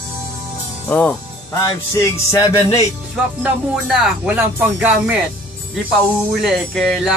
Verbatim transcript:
Oh, five, six, seven, eight. Swap na muna. Walang panggamit. Di pa uhuli. Kailangan